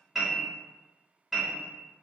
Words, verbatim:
(no speech)